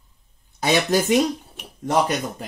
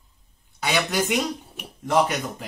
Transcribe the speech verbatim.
I am placing lock as open.